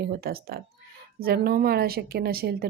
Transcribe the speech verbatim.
होत असतात. जर न माळा शक्य नसेल तर